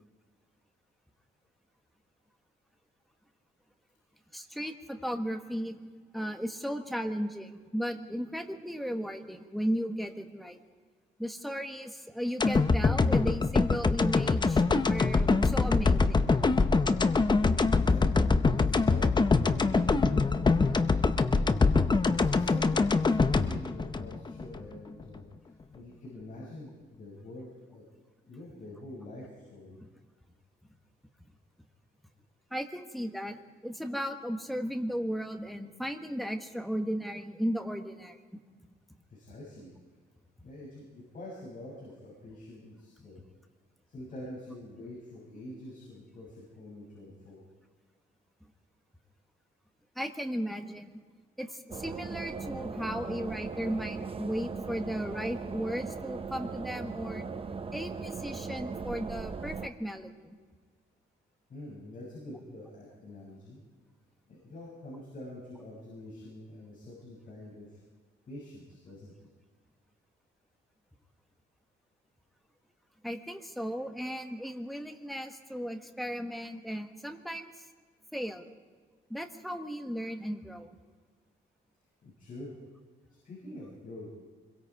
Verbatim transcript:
Street photography uh, is so challenging, but incredibly rewarding when you get it right. The stories uh, you can tell with a single image are so amazing. I can see that. It's about observing the world and finding the extraordinary in the ordinary. I can imagine. It's similar to how a writer might wait for the right words to come to them or a musician for the perfect melody. I think so, and a willingness to experiment and sometimes fail. That's how we learn and grow.